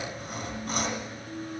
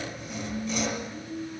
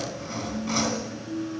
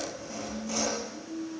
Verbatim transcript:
(no speech)